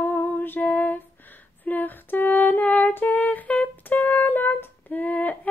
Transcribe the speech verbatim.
Jozef vluchten uit Egypteland, de